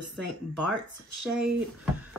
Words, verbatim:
Saint Bart's shade.